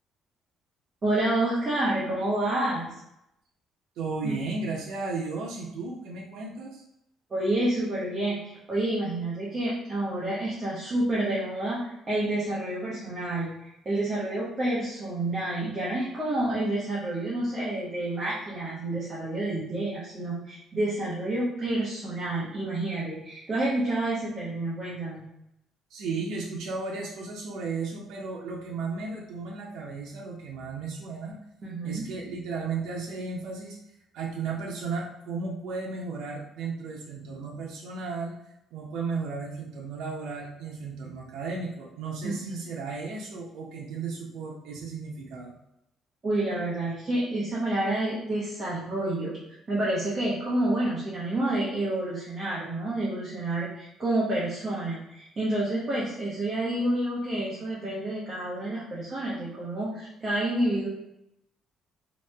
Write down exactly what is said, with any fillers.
Hola Oscar, ¿cómo vas? Todo bien, gracias a Dios. ¿Y tú qué me cuentas? Oye, súper bien. Oye, imagínate que ahora está súper de moda el desarrollo personal. El desarrollo personal ya no es como el desarrollo, no sé, de máquinas, el desarrollo de ideas, sino desarrollo personal. Imagínate, ¿tú has escuchado ese término? Cuéntame. Sí, yo he escuchado varias cosas sobre eso, pero lo que más me retumba en la cabeza, lo que más me suena, es Ujú. que literalmente hace énfasis a que una persona cómo puede mejorar dentro de su entorno personal, cómo puede mejorar en su entorno laboral y en su entorno académico. No sé si Ujú. será eso o qué entiendes tú por ese significado. Uy, la verdad es que esa palabra de desarrollo me parece que es como, bueno, sinónimo de evolucionar, ¿no? De evolucionar como persona. Entonces, pues, eso ya digo yo que eso depende de cada una de las personas, de cómo cada individuo